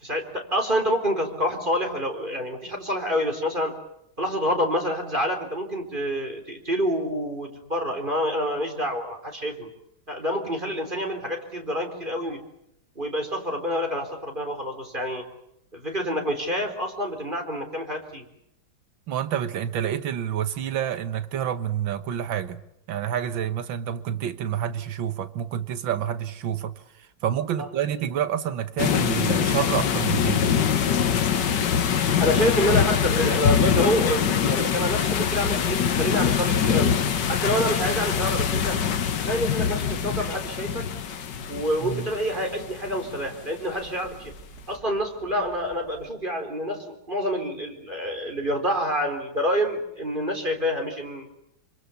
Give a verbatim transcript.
اصلا انت ممكن كواحد صالح، ولو يعني ما فيش حد صالح قوي، بس مثلا في لحظه غضب مثلا حد زعلك، انت ممكن تقتله وتتبرأ ان انا ماليش دعوه، ما حدش شايفني. ده ممكن يخلي الانسان يعمل حاجات كتير، جرائم كتير قوي، ويبقى يستغفر ربنا يقول لك انا هستغفر ربنا بقى خلاص. بس يعني فكره انك متشاف اصلا بتمنعك من انك تعمل حاجات كتير. ما هو انت بتلاقي انت لقيت الوسيله انك تهرب من كل حاجه، يعني حاجه زي مثلا انت ممكن تقتل محدش يشوفك، ممكن تسرق محدش يشوفك، فممكن الطريقه دي تجبرك اصلا انك تعمل شر اكتر من كده. انا شايف ان انا حتى انا برضه هو انا نفسي ممكن اعمل ايه خليني اعمل شر كتير قوي، حتى لو انا مش عايز اعمل شر، بس انت خلي انك نفسك تتوقف محدش شايفك، وممكن تعمل اي حاجه اي حاجه مستباحه، لان محدش هيعرف يكشفك. اصلا الناس كلها انا انا بشوف يعني ان الناس معظم اللي بيرضعها عن الجرائم ان الناس شايفاها، مش ان